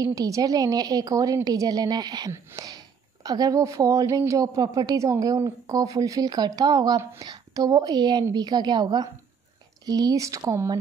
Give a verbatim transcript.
Integer लेने हैं, एक और इंटीजर लेना है एम। अगर वो फॉलोइंग जो प्रॉपर्टीज़ होंगे उनको फुलफ़िल करता होगा तो वो ए एंड बी का क्या होगा, लीस्ट कॉमन